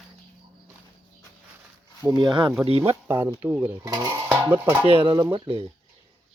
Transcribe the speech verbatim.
บ่มีอาหารพอดีมัดปลาน้ำตู้ก็ได้พี่น้องมัดปลาแก่แล้วละมัดเลย